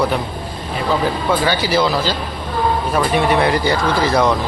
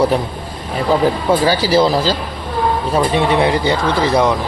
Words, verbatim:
તમે અહીં આપણે પગ રાખી દેવાનો છે પછી આપણે ધીમે ધીમે એવી રીતે હેઠ ઉતરી જવાનું